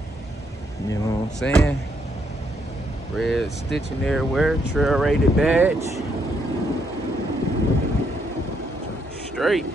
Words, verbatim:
You know what I'm saying? Red stitching everywhere, trail rated badge. Straight.